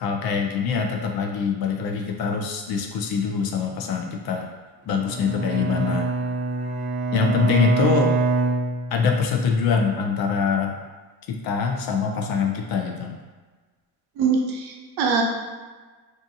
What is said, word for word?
hal kayak gini ya tetap lagi balik lagi kita harus diskusi dulu sama pasangan kita, bagusnya itu kayak gimana. Yang penting itu ada persetujuan antara kita sama pasangan kita gitu. Hmm, uh,